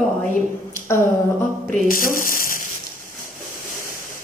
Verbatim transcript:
Poi uh, ho preso